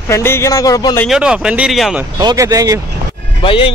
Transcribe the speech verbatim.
ഫ്രണ്ടിൽ ഇരിക്കണ കുഴപ്പമുണ്ടോ? ഇങ്ങോട്ട് വാ, ഫ്രണ്ടിൽ ഇരിക്കാന്ന്. Okay, thank you. ഭയ്യ